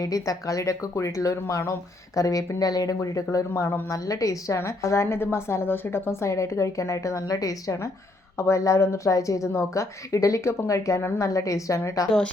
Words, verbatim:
വേണ്ടി തക്കാളിയുടെ ഒക്കെ കൂടിയിട്ടുള്ള ഒരു മണവും കറിവേപ്പിൻ്റെ ഇലയുടെയും കൂടിയിട്ടുള്ള ഒരു മണവും നല്ല ടേസ്റ്റാണ്. അതാണ് ഇത് മസാല ദോശയോടൊപ്പം സൈഡായിട്ട് കഴിക്കാനായിട്ട് നല്ല ടേസ്റ്റാണ്. അപ്പോൾ എല്ലാവരും ഒന്ന് ട്രൈ ചെയ്ത് നോക്കുക. ഇഡലിക്കൊപ്പം കഴിക്കാനാണ് നല്ല ടേസ്റ്റാണ് കേട്ടോ. ദോശ